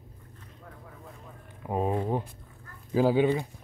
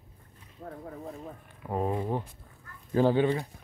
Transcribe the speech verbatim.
Guarda, guarda, guarda, guarda. Oh, you wanna have a bit of a go?